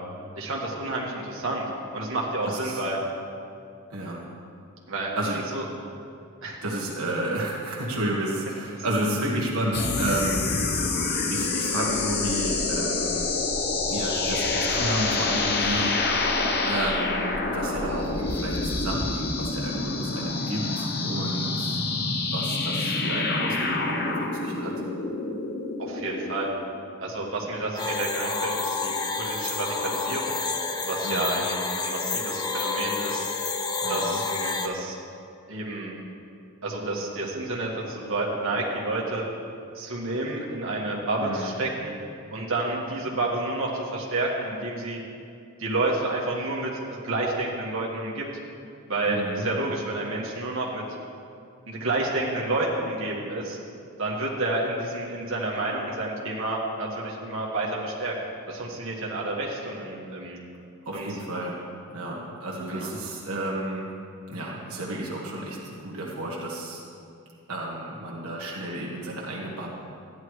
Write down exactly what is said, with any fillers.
ich fand das unheimlich interessant und es macht ja auch das Sinn, ist, weil... Ja. Weil, also, so, das ist, äh, Entschuldigung, das ist, also das ist wirklich spannend. Ähm, ich ich frage mich nur, wie, äh, wie er das rausgenommen hat, äh, dass er auch vielleicht zusammen, was der Algorithmus einem gibt und was das für eine Auswirkung auf sich hat. Auf jeden Fall. Also was mir dazu direkt einfällt, ist die politische Radikalisierung, was ja ein massives Phänomen ist, dass das eben, also dass das Internet dazu neigt, die Leute zu nehmen, in eine Bubble zu stecken und dann diese Bubble nur noch zu verstärken, indem sie die Leute einfach nur mit gleichdenkenden Leuten umgibt. Weil es ist ja logisch, wenn ein Mensch nur noch mit, mit gleichdenkenden Leuten umgeben ist, dann wird er in, diesem, in seiner Meinung, in seinem Thema natürlich immer weiter bestärkt. Das funktioniert ja in alle Richtungen. Ähm, Auf jeden Fall, ja. Also das ist, ähm, ja, ist ja wirklich auch schon echt gut erforscht, dass ähm, man da schnell in seine eigene